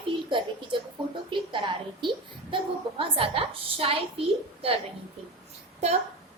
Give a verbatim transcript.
Feel कर रही थी जब वो फोटो क्लिक करा रही थी, तब वो बहुत ज्यादा शाय फील कर रही थी। तब